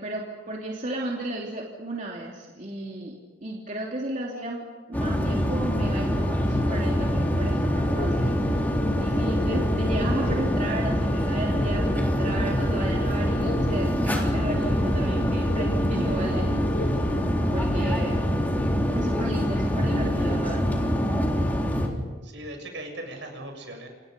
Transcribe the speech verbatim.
pero porque solamente lo hice una vez y, y creo que si lo hacía más tiempo me iba a encontrar súper lento, y te, te llegas a frustrar, así que te llegas a frustrar, no te vayan a dar y te, te recomiendo también que practiquen igual de porque es súper lindo, súper divertido. Sí, de hecho que ahí tenés las dos opciones.